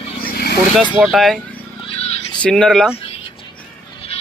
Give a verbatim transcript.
पुढचा स्पॉट आहे सिन्नरला।